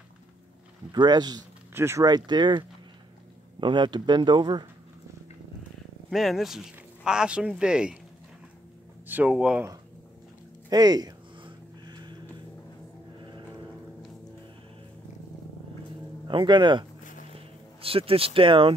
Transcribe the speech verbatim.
Grass is just right there. Don't have to bend over. Man, this is awesome day. So, uh, hey. I'm gonna sit this down.